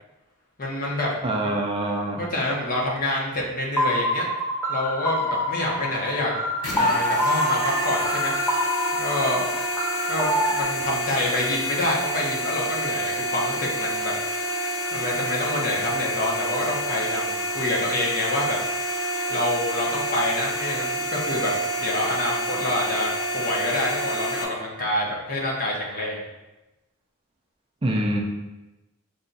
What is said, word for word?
มันมันแบบเเข้าออใจนะเราทำงานเสร็จเหนื่อยๆอย่างเงี้ยเราก็แบบไม่อยากไปไหนอยากอ่าอยากเข้าห้องน้ำพักผ่อนใช่ไหมก็ก็มันทำใจไปยิมไม่ได้เพราะไปยิมแล้วเราก็เหนื่อยคือความรู้สึกมันแบบทำไมทำไมต้องมาเหนื่อยครับเหนื่อยร้อนแต่ว่าก็ต้องพยายามคุยกับตัวเองไงว่าแบบเราเราต้องไปนะไม่งั้นก็คือแบบเดี๋ยวอนาคตเราอาจจะป่วยก็ได้ถ้าเกิดเราไม่ออกกำลังกายแบบให้ร่างกายแข็งแรงอืม